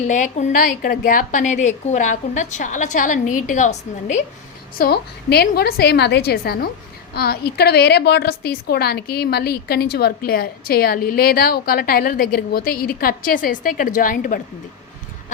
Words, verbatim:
లేకుండా ఇక్కడ గ్యాప్ అనేది ఎక్కువ రాకుండా చాలా చాలా నీట్గా వస్తుందండి. సో నేను కూడా సేమ్ అదే చేశాను. ఇక్కడ వేరే బార్డర్స్ తీసుకోవడానికి మళ్ళీ ఇక్కడ నుంచి వర్క్ చేయాలి, లేదా ఒకవేళ టైలర్ దగ్గరికి పోతే ఇది కట్ చేసేస్తే ఇక్కడ జాయింట్ పడుతుంది.